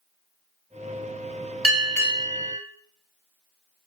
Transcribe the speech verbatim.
(no speech)